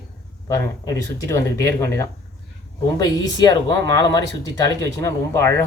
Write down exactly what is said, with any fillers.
பாருங்கள் இப்படி சுற்றிட்டு வந்துக்கிட்டே இருக்க வேண்டியதான். ரொம்ப ஈஸியாக இருக்கும். மாலை மாதிரி சுற்றி தலைக்கு வச்சிங்கன்னா ரொம்ப அழகாக